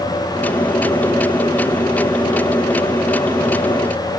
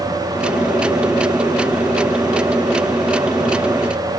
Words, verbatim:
(no speech)